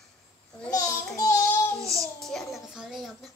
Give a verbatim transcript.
Sekian, nakasali ako na.